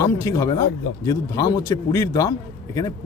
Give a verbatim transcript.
দাম ঠিক হবে না, যেহেতু দাম হচ্ছে পুরীর দাম, এখানে